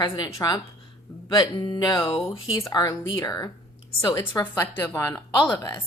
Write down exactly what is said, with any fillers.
President Trump, but no, he's our leader. So it's reflective on all of us.